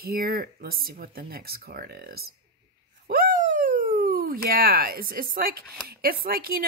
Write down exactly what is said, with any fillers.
Here, let's see what the next card is. Woo! Yeah, it's, it's like, it's like, you